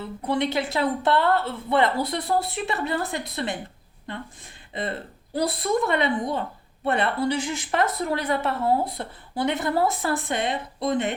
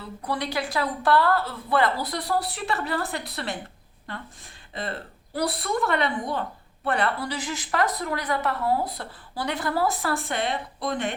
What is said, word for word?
qu'on est quelqu'un ou pas, euh, voilà, on se sent super bien cette semaine. Hein. Euh, on s'ouvre à l'amour, voilà, on ne juge pas selon les apparences, on est vraiment sincère, honnête.